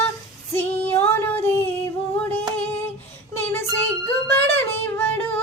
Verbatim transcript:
సియోను దేవుడే నిన్ను సిగ్గుపడనివ్వడు.